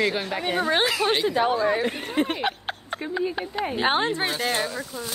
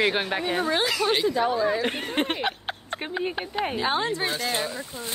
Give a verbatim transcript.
Are you going back I mean, in? We're really close to Delaware. It's gonna be a good day. Alan's right there. We're close.